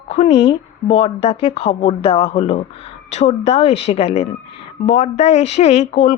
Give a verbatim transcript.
তখনই বড়দাকে খবর দেওয়া হলো। ছোটদাও এসে গেলেন। বড়দা এসেই কোল